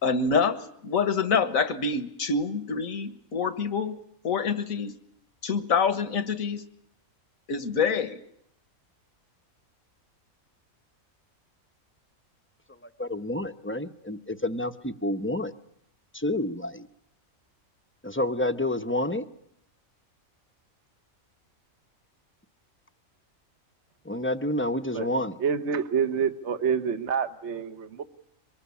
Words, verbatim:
enough? What is enough? That could be two, three, four people, four entities, two thousand entities. It's vague. So like what a want, right? And if enough people want to, like, that's all we gotta do is want it. We ain't gotta do nothing. We just but want it. Is it? Is it? Or is it not being removed?